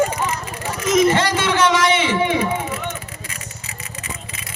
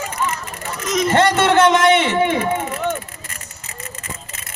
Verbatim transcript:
हे Durga माई